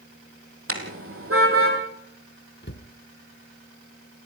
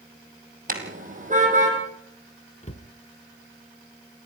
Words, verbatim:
(no speech)